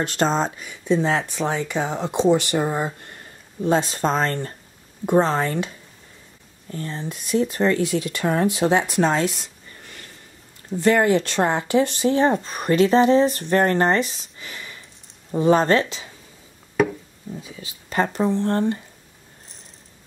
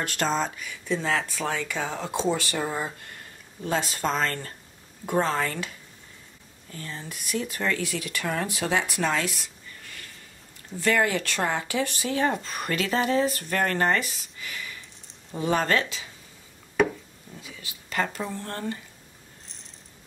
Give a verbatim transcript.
dot, then that's like a, a coarser or less fine grind. And see, it's very easy to turn, so that's nice. Very attractive. See how pretty that is? Very nice. Love it. Here's the pepper one.